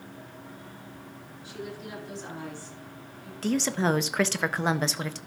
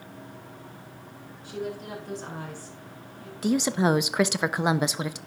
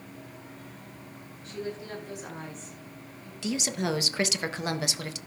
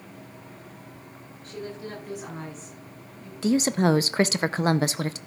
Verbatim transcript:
She lifted up those eyes. Do you suppose Christopher Columbus would have...